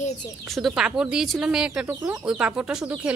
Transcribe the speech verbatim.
শুধু পাঁপড় দিয়েছিল মেয়ে একটা টুকরো, ওই পাঁপড়টা শুধু খেলো।